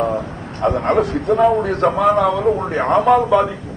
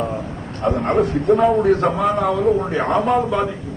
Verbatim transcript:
அதனால ஃபித்னாவுடைய ஜமானாவில் உன்னுடைய அமால் பாதிக்கும்.